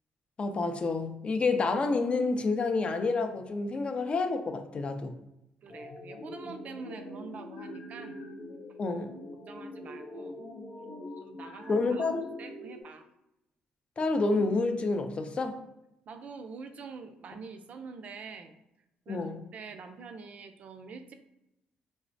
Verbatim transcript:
아, 맞아. 이게 나만 있는 증상이 아니라고 좀 생각을 해야 될 것 같아, 나도. 그래. 그게 호르몬 때문에 그런다고 하니까 어. 걱정하지 말고 좀 나가서 너는 바람도 따로, 쐬고 해봐. 따로 너는 우울증은 없었어? 나도 우울증 많이 있었는데 그래도 어. 그때 남편이 좀 일찍